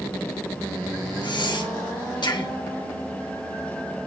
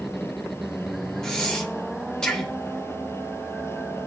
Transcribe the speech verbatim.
(no speech)